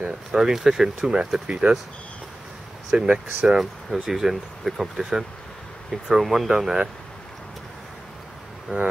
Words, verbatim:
Yeah, so I've been fishing two method feeders, same mix um, I was using for the competition. Been throwing one down there. Uh,